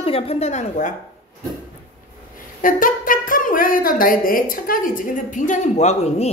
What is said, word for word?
그냥 판단하는 거야. 그냥 딱딱한 모양에다 나의 내 착각이지. 근데 빙자님 뭐 하고 있니?